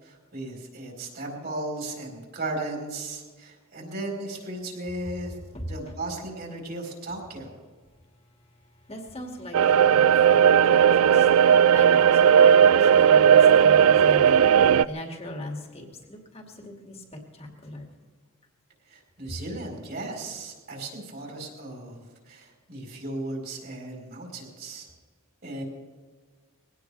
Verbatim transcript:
with its temples and gardens, and then experience with the bustling energy of Tokyo. That sounds like a perfect contrast. I'm also really interested in New Zealand. The natural landscapes look absolutely spectacular. New Zealand, yes. I've seen photos of the fjords and mountains. And